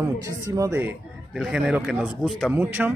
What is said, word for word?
Muchísimo de, del género que nos gusta mucho.